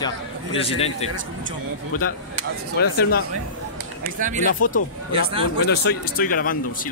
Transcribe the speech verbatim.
Ya, presidente, ¿puedo hacer una, una foto? Una, bueno, estoy, estoy grabando, sí.